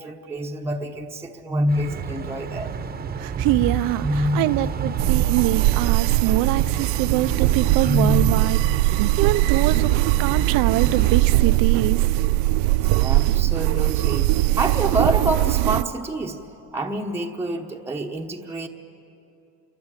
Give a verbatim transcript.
different places, but they can sit in one place and enjoy that. Yeah, and that would be make arts more accessible to people worldwide, even those who can't travel to big cities. Absolutely. Have you heard about the smart cities? I mean, they could uh, integrate